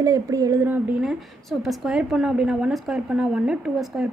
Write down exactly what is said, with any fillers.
எப்படி எழுதுறோம் அப்படினா சோ இப்ப ஸ்கொயர் பண்ணோம் அப்படினா one ஸ்கொயர் பண்ணா one two ஸ்கொயர்